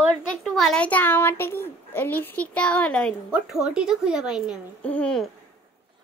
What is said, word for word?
ওরটা একটু ভালো হয়েছে, আমারটা কি লিপস্টিকটা ভালো হয়নি। ওর ঠোঁটই তো খুঁজে পাইনি আমি। হুম